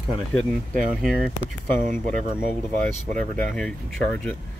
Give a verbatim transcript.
kind of hidden down here. Put your phone, whatever, mobile device, whatever down here, you can charge it.